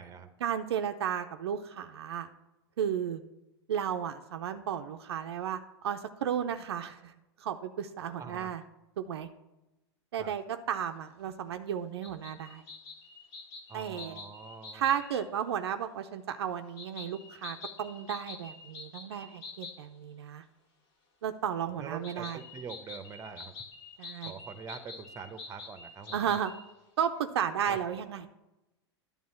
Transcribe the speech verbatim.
ครับการเจรจากับลูกค้าอะคือเราอะสามารถบอกลูกค้าได้ว่าอ๋อสักครู่นะคะขอไปปรึกษาหัวหน้าอะฮะถูกไหมใดๆครับก็ตามอะเราสามารถโยนให้หัวหน้าได้อ๋อแต่ถ้าเกิดว่าหัวหน้าบอกว่าฉันจะเอาอันนี้ยังไงลูกค้าก็ต้องได้แบบนี้ต้องได้แพ็กเกจแบบนี้นะเราต่อรองหัวแล้วหน้าไม่ได้ใช้เป็นประโยคเดิมไม่ได้เหรอครับใช่ ขอขออนุญาตไปปรึกษาลูกค้าก่อนนะครับหัวหน้า ก็ปรึกษาได้แล้วยังไง